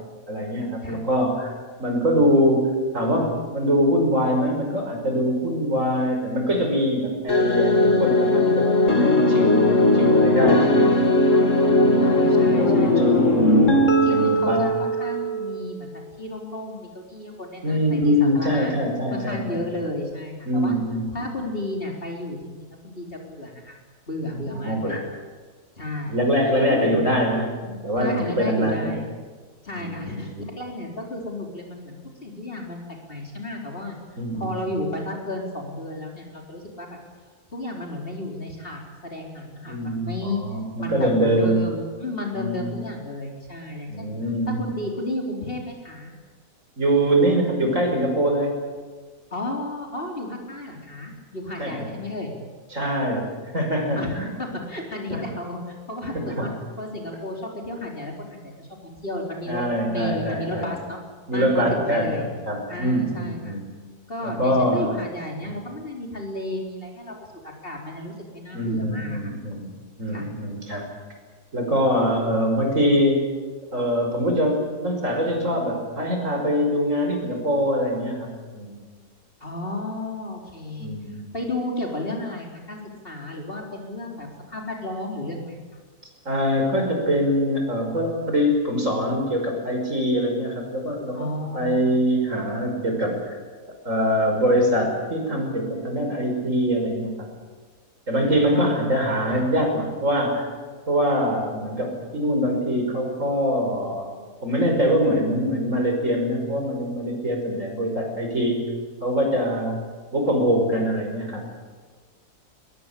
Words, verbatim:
อะไรเงี้ยครับแล้วก็มันก็ดูถามว่ามันดูวุ่นวายไหมมันก็อาจจะดูวุ่นวายแต่มันก็จะมีแบบไอเดียทุกคนสามารถที่จะชิลชิลอะไรได้ใช่ใช่ที่ที่ห้องเขาจะค่อนข้างมีเหมือนแบบที่ร่มๆมีเก้าอี้คนได้นั่งในที่สาธารณะค่อนข้างเยอะเลยใช่ค่ะแต่ว่าถ้าคุณดีเนี่ยไปอยู่จริงๆแล้วคุณดีจะเบื่อนะคะเบื่อเบื่อมากค่ะใช่แรกแรกแรกจะอยู่ได้นะแต่ว่าไปนานๆใช่ค่ะแรกๆเนี่ยก็คือสนุกเลยมันเหมือนทุกสิ่งทุกอย่างมันแปลกใหม่ใช่ไหมแต่ว่าพอเราอยู่ไปตั้งเกินสองเดือนแล้วเนี่ยเราจะรู้สึกว่าแบบทุกอย่างมันเหมือนไม่อยู่ในฉากแสดงหนังค่ะมันไม่มันเดิมเดิมมันเดิมเดิมทุกอย่างเลยใช่อย่างเช่นถ้าคุณดีคุณดีอยู่กรุงเทพไหมคะอยู่นี่นะครับอยู่ใกล้สิงคโปร์เลยอ๋ออ๋ออยู่ภาคใต้เหรอคะอยู่หาดใหญ่ใช่ไหมเอ่ยใช่อันนี้แต่เขาเพราะว่าคนสิงคโปร์ชอบไปเที่ยวหาดใหญ่แล้วคนหาดใหญ่จะชอบไปเที่ยวมันมีรถเมล์มีรถบัสเนาะมีรถบัสใช่ครับใช่ค่ะก็ในเช่นที่อยู่หาดใหญ่เนี่ยมันก็ไม่ได้มีทะเลมีอะไรให้เราไปสูดอากาศมันรู้สึกไม่น่าเบื่อมากค่ะครับแล้วก็บางทีผมก็จะนักศึกษาก็จะชอบแบบให้พาไปดูงานที่สิงคโปร์อะไรเงี้ยครับอ๋อโอเคไปดูเกี่ยวกับเรื่องอะไรคะการศึกษาหรือว่าเป็นเรื่องแบบสภาพแวดล้อมหรือเรื่องอะไรคะอ่าก็จะเป็นเอ่อพอดีผมสอนเกี่ยวกับไอทีอะไรเงี้ยครับแล้วก็เราก็ไปหาเกี่ยวกับเอ่อบริษัทที่ทำเกี่ยวกับทางด้านไอทีอะไรเงี้ยครับแต่บางทีมันก็อาจจะหายากหน่อยเพราะว่าเพราะว่าเหมือนกับที่นู่นบางทีเขาก็ผมไม่แน่ใจว่าเหมือนเหมือนมาเลเซียนะเพราะว่ามันมาเลเซียส่วนใหญ่บริษัทไอทีเขาก็จะวอร์กฟรอมโฮมกันอะไรเงี้ยครับ